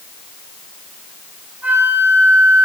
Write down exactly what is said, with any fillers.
(no speech)